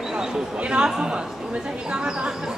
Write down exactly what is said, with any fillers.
Era so was. Jy moet sy kamer daar